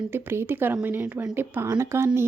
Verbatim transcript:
ప్రీతికరమైనటువంటి పానకాన్ని